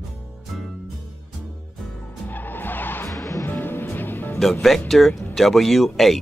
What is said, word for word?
The vector W H